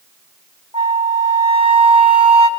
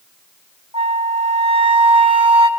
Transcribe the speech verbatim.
(no speech)